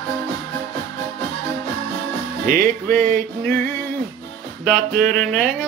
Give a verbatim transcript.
Ik weet nu dat er een engel